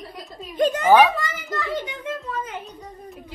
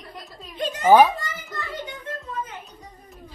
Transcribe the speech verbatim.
He doesn't want to go. He doesn't want it. He doesn't want it.